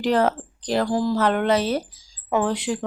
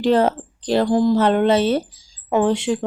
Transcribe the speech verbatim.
video কিরকম ভালো লাগে অবশ্যই